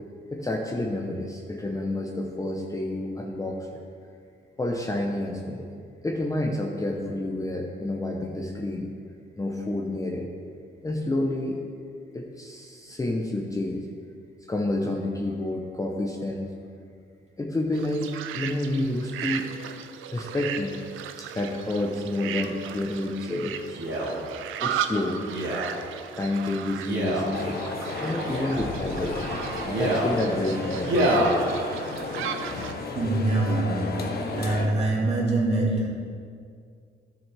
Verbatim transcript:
It's actually memories. It remembers the first day you unboxed it, all shiny and smooth. It reminds how careful you were, you know, wiping the screen, no food near it. And slowly, it seems you change. Scumbles on the keyboard, coffee stains. It will be like, you know, you used to respect me. That hurts more than hearing you say, Yeah, it's slow. yeah, Time changes relationship. You know, even with family. That's been yeah, that way forever. yeah. Yeah, and I imagine it